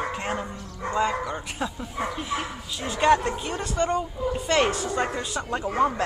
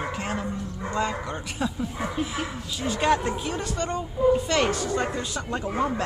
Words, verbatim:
Tan and black, or she's got the cutest little face. It's like there's something like a wombat.